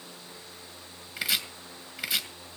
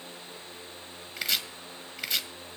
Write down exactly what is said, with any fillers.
(no speech)